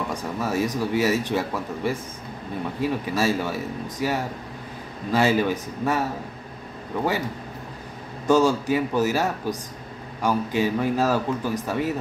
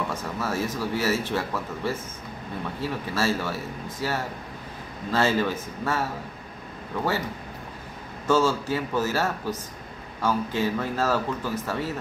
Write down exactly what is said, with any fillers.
va a pasar nada. Yo se los había dicho ya cuántas veces. Me imagino que nadie le va a denunciar, nadie le va a decir nada. Pero bueno, todo el tiempo dirá, pues, aunque no hay nada oculto en esta vida.